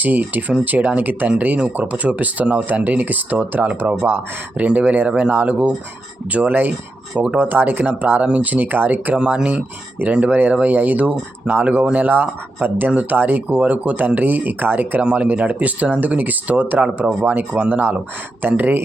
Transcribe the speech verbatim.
Tiffin చేయడానికి తండ్రి నువ్వు కృప చూపిస్తున్నావు తండ్రి, నీకు స్తోత్రాలు ప్రభువా. రెండు వేల ఇరవై నాలుగు జూలై ఒకటో తారీఖున ప్రారంభించిన ఈ కార్యక్రమాన్ని రెండు వేల ఇరవై ఐదు నాలుగవ నెల పద్దెనిమిదో తారీఖు వరకు తండ్రి ఈ కార్యక్రమాలు మీరు నడిపిస్తున్నందుకు నీకు స్తోత్రాలు ప్రభువా, నీకు వందనాలు తండ్రి.